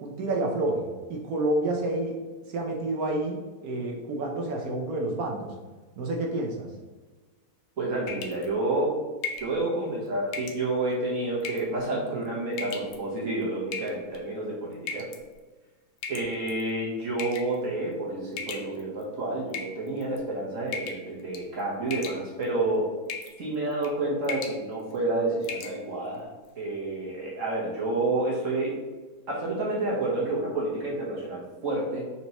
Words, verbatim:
un tira y afloje, y Colombia se ha, se ha metido ahí eh, jugándose hacia uno de los bandos. No sé qué piensas. Pues Dani, mira, yo, yo debo confesar que yo he tenido que pasar por una metamorfosis ideológica en términos de política. Eh, yo voté por, ese, por el gobierno actual, yo tenía la esperanza de, de, de cambio y demás, pero sí me he dado cuenta de que no fue la decisión adecuada. Eh, a ver, yo estoy absolutamente de acuerdo en que una política internacional fuerte